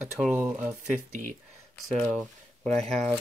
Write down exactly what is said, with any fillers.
a total of fifty. So what I have